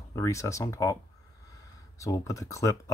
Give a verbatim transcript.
the recess on top. So we'll put the clip